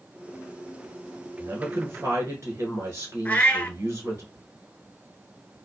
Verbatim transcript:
I never confided to him my schemes for amusement